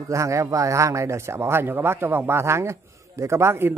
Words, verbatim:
cửa hàng em, và hàng này được sẽ bảo hành cho các bác trong vòng ba tháng nhé, để các bác yên